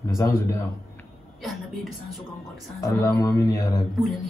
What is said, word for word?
da san su da yawa ya nabi da san su kan kwal san Allah mu'min ya rabbi